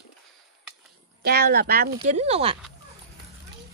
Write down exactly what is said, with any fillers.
Cao là ba mươi chín luôn ạ. À.